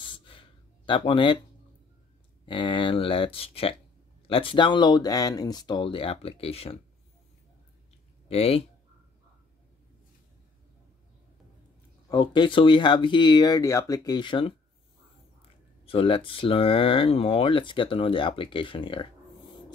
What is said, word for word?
tap on it, and let's check. Let's download and install the application. Okay. Okay, so we have here the application. So let's learn more. Let's get to know the application here.